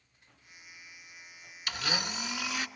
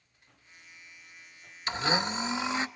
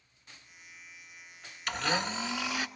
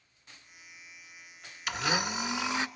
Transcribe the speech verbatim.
(no speech)